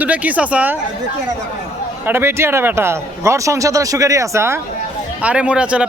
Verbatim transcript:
দুটা কি চাচা? একটা বেটি একটা বেটা, ঘর সংসার সুখেরই আছে। আরে মোরা চলে